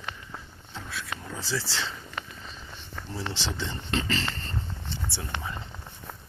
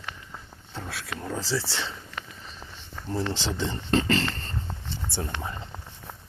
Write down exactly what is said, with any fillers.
Трошки морозець. Мінус один. Це нормально.